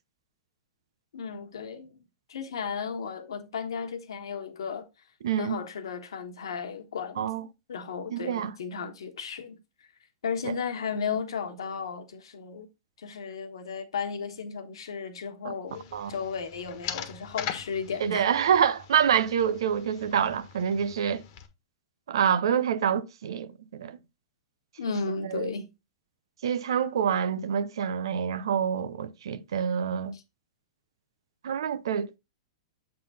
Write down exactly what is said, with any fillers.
嗯，对，之前我我搬家之前有一个很嗯，好吃的川菜馆子，哦，然后对，是这样。经常去吃，但是现对，在还没有找到，就是就是我在搬一个新城市之后，哦，周围有没有就是好吃一点的？是的，慢慢就就就知道了，反正就是啊、不用太着急，我觉得其实嗯，对，其实餐馆怎么讲嘞？然后我觉得他们的